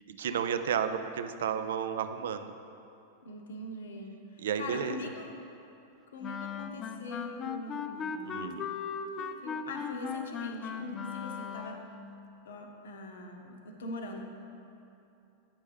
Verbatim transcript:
E que não ia ter água, porque eles estavam arrumando. Entendi. E aí, Cara, beleza. comigo comigo aconteceu Hum. foi co ah, foi recentemente, aconteceu assim, eu estava eu, ah, eu tô morando